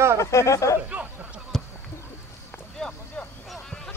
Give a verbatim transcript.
Cara,